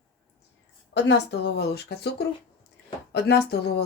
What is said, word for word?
одна столова ложка цукру, одна столова